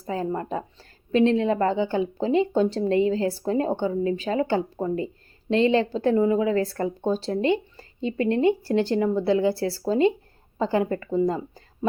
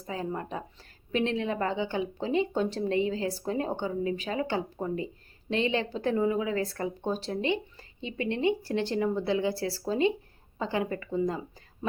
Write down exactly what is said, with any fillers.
వస్తాయన్నమాట. పిండిని ఇలా బాగా కలుపుకొని కొంచెం నెయ్యి వేసుకొని ఒక రెండు నిమిషాలు కలుపుకోండి. నెయ్యి లేకపోతే నూనె కూడా వేసి కలుపుకోవచ్చండి. ఈ పిండిని చిన్న చిన్న ముద్దలుగా చేసుకొని పక్కన పెట్టుకుందాం.